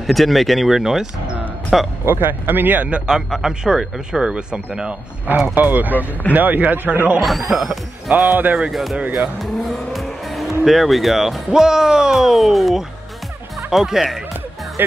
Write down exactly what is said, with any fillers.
It didn't make any weird noise? Uh, oh, okay. I mean, yeah, no, I'm, I'm sure I'm sure it was something else. Oh, oh, no, you gotta turn it on. Oh, there we go, there we go. There we go. Whoa! Okay.